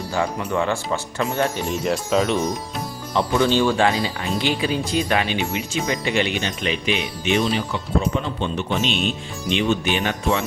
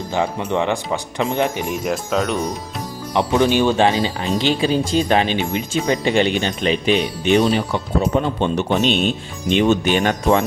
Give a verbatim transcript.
పరిశుద్ధాత్మ ద్వారా స్పష్టంగా తెలియజేస్తాడు. అప్పుడు నీవు దానిని అంగీకరించి దానిని విడిచిపెట్టగలిగినట్లయితే దేవుని యొక్క కృపను పొందుకొని నీవు దీనత్వాన్ని